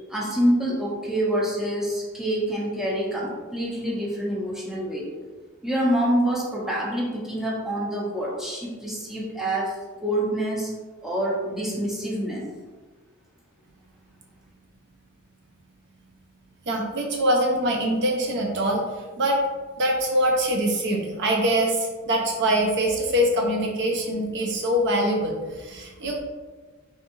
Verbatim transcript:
A simple okay versus K can carry completely different emotional weight. Your mom was probably picking up on the word she perceived as coldness or dismissiveness. Yeah, which wasn't my intention at all, but that's what she received. I guess that's why face to face communication is so valuable. You